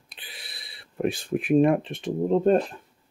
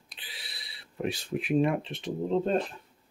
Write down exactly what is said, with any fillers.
by switching that just a little bit.